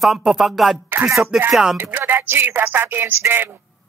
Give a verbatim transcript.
and puff of God twist up the camp. The blood of Jesus against them.